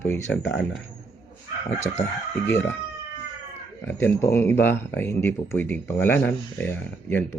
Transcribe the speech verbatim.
po Santa Ana at saka Higuera. At yan po ang iba ay hindi po pwedeng pangalanan, kaya yan po.